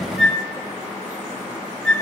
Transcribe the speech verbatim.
(no speech)